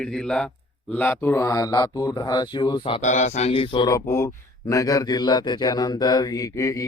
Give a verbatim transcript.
जिल्हा, लातूर लातूर धाराशिव सातारा सांगली सोलापूर नगर जिल्हा, त्याच्यानंतर इकडे